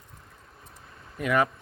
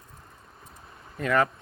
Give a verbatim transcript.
นี่นะครับ